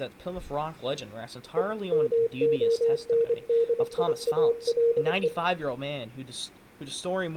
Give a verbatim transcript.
that Plymouth Rock legend rests entirely on dubious testimony of Thomas Phelps, a ninety-five-year-old man who, dis who the story